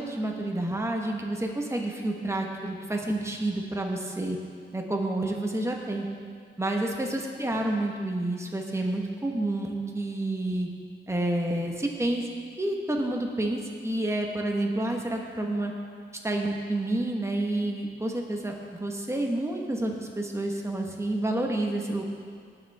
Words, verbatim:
de maturidade em que você consegue filtrar aquilo que faz sentido para você, né? Como hoje você já tem. Mas as pessoas criaram muito isso, assim, é muito comum que é, se pense, e todo mundo pense que é, por exemplo, ah, será que o problema está aí em mim, né? E com certeza você e muitas outras pessoas são assim, valorizam esse lugar